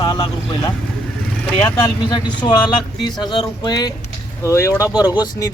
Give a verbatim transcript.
सहा लाख रुपयाला. तर या तालमीसाठी सोळा लाख तीस हजार रुपये एवढा भरघोस निधी